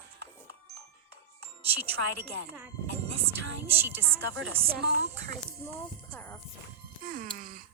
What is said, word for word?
She tried again, and this time she discovered a small curtain. Hmm.